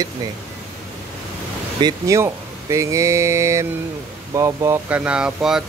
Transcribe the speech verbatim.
nih Beat New pengen bobok knalpot